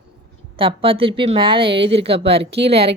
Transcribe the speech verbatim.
தப்பாக திருப்பி மேலே எழுதியிருக்க பாரு, கீழே இறக்கி